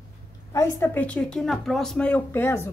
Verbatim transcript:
Aí esse tapete aqui, na próxima eu peso,